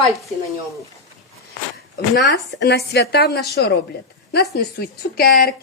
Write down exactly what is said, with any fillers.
пальці на ньому. В нас на свята в нас що роблять? В нас несуть цукерки.